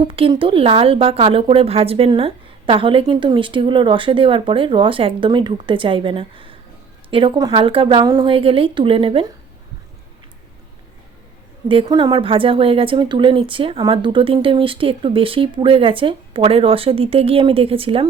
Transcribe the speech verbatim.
খুব কিন্তু লাল বা কালো করে ভাজবেন না, তাহলে কিন্তু মিষ্টিগুলো রসে দেওয়ার পরে রস একদমই ঢুকতে চাইবে না। এরকম হালকা ব্রাউন হয়ে গেলেই তুলে নেবেন। দেখুন আমার ভাজা হয়ে গেছে, আমি তুলে নিচ্ছি। আমার দুটো তিনটে মিষ্টি একটু বেশিই পুড়ে গেছে, পরে রসে দিতে গিয়ে আমি দেখেছিলাম